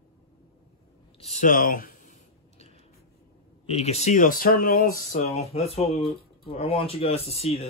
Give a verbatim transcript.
So you can see those terminals. So that's what we, I want you guys to see this.